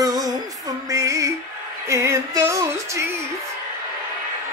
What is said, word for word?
room for me in those jeans.